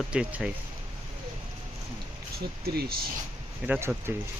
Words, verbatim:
ছত্রিশ সাইজ, ছত্রিশ, এটা ছত্রিশ।